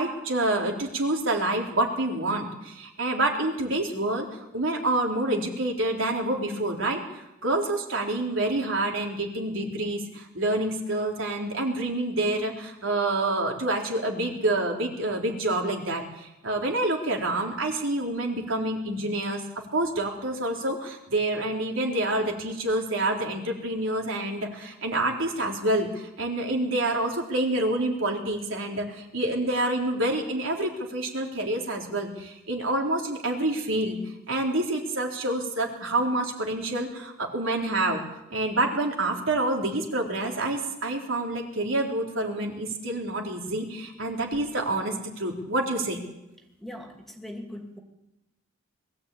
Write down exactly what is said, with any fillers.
to, to choose the life what we want. Uh, but in today's world, women are more educated than ever before, right? Girls are studying very hard and getting degrees, learning skills, and, and dreaming there uh, to achieve a big, uh, big, uh, big job like that. Uh, when I look around, I see women becoming engineers, of course doctors also there, and even they are the teachers, they are the entrepreneurs and and artists as well, and in they are also playing a role in politics, and, uh, and they are in very in every professional careers as well, in almost in every field, and this itself shows uh, how much potential uh, women have. And but when after all these progress, I, I found like career growth for women is still not easy, and that is the honest truth. What do you say? Yeah, it's a very good book.